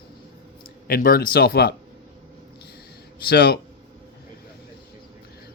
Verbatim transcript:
and burn itself up. So